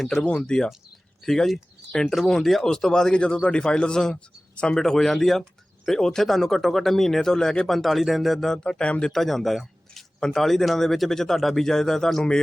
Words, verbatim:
Interview ਹੁੰਦੀ ਆ, ਠੀਕ ਹੈ ਜੀ। ਇੰਟਰਵਿਊ ਹੁੰਦੀ ਆ, ਉਸ ਤੋਂ ਬਾਅਦ ਕਿ ਜਦੋਂ ਤੁਹਾਡੀ ਫਾਈਲ ਸਬਮਿਟ ਹੋ ਜਾਂਦੀ ਆ ਅਤੇ ਉੱਥੇ ਤੁਹਾਨੂੰ ਘੱਟੋ ਘੱਟ ਮਹੀਨੇ ਤੋਂ ਲੈ ਕੇ ਪੰਤਾਲੀ ਦਿਨ ਦਾ ਟਾਈਮ ਦਿੱਤਾ ਜਾਂਦਾ ਆ। ਪੰਤਾਲੀ ਦਿਨਾਂ ਦੇ ਵਿੱਚ ਵਿੱਚ ਤੁਹਾਡਾ ਵੀਜ਼ਾ ਜਿਹੜਾ ਤੁਹਾਨੂੰ ਮੇਲ